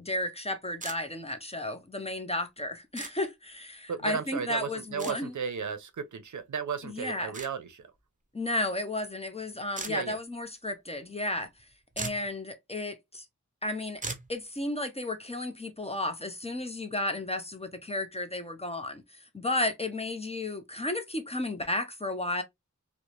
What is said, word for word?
Derek Shepherd died in that show, the main doctor. but, but I I'm think sorry, that, that wasn't, was that one... wasn't a uh, scripted show. That wasn't yeah. a, a reality show. No, it wasn't. It was, um, yeah, yeah, that yeah. was more scripted. Yeah. And it, I mean, it seemed like they were killing people off. As soon as you got invested with a character, they were gone. But it made you kind of keep coming back for a while.